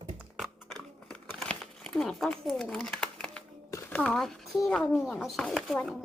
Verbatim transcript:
เนี่ยก็คือนะอ๋อที่เรามีเราใช้อีกตัวหนึ่ง